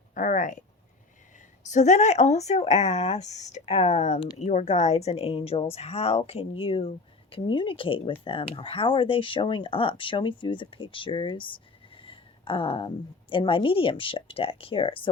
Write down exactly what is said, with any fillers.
All right. So then I also asked um, your guides and angels, how can you communicate with them? Or how are they showing up? Show me through the pictures um, in my mediumship deck here. So